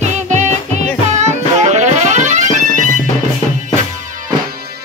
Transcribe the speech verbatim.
(no speech)